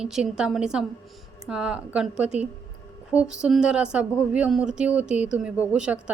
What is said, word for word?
चिंतामणीचा गणपती खूप सुंदर असा भव्य मूर्ती होती, तुम्ही बघू शकता।